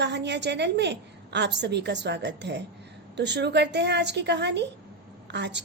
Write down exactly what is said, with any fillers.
कहानियां चैनल में आप सभी का स्वागत है। तो शुरू करते हैं आज की कहानी। आज